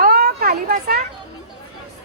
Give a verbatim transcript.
खाली बसा.